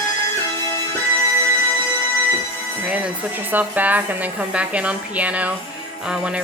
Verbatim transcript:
And then switch yourself back and then come back in on piano uh, whenever